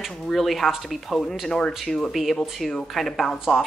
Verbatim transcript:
really has to be potent in order to be able to kind of bounce off